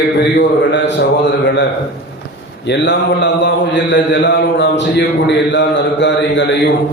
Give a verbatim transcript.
பெரியோர்களே, சகோதரர்களே, எல்லாம் வல்ல அல்லாஹு ஜல்ல ஜலாலுஹு நாம் செய்யக்கூடிய எல்லா நற்காரியங்களையும்